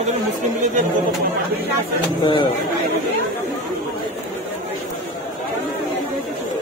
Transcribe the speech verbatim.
মুসলিম লীগের যত